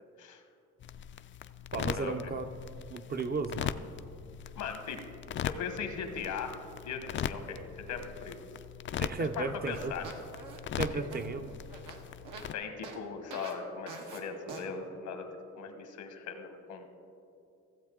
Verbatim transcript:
Pá, mas era um bocado perigoso. Mano, tipo, eu pensei em G T A e eu disse assim, ok, até prefiro. Tem que ser para pensar. Sempre tem ele. Tem tipo, só umas paredes dele, nada tipo umas missões random com